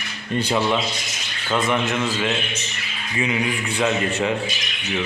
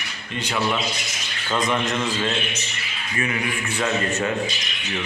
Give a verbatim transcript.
İnşallah kazancınız ve gününüz güzel geçer diyorum.